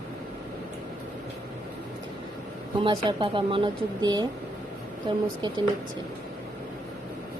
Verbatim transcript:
হুমায়সার পাপা মনোযোগ দিয়ে তরমুজ কেটে নিচ্ছে।